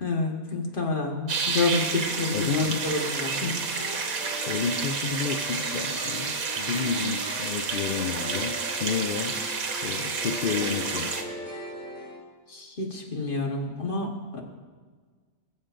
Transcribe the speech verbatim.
Evet, muhtemelen. Görmedik. Öyle bir şey biliyorsun. Birinci ayetlerimizde neyle Türkiye'ye yönetiyor? Hiç bilmiyorum ama